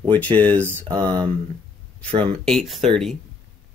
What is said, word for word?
which is um, from eight thirty